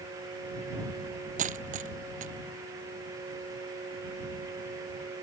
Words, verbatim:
(no speech)